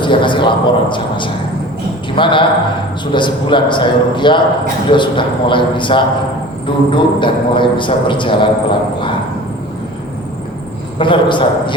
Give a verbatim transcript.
Dia kasih laporan sama saya. Gimana? Sudah sebulan saya ruqyah, dia sudah mulai bisa duduk dan mulai bisa berjalan pelan-pelan. Benar Ustaz?